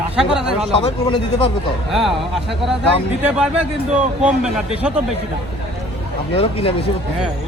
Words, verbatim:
আশা করা যায় ভালো সবাই প্রমাণে দিতে পারবে তো? হ্যাঁ আশা করা যায় দিতে পারবে, কিন্তু কমবে না, দেশও তো বেশি না, আপনারও কিনা বেশি। হ্যাঁ।